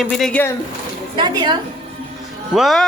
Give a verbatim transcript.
Binigyan. Daddy, oh. Wow!